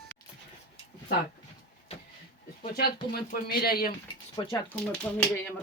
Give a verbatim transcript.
Так, спочатку ми поміряємо, спочатку ми поміряємо